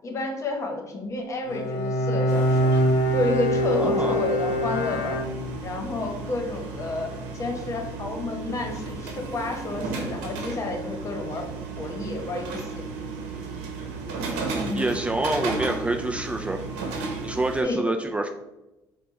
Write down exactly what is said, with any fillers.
一般最好的平均 average 是四个小时，就是一个彻头彻尾的欢乐本，然后各种的先是豪门漫史吃瓜说史，然后接下来就是各种玩博弈玩游戏。也行啊，我们也可以去试试。你说这次的剧本